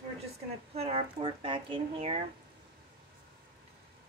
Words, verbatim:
We're just going to put our pork back in here.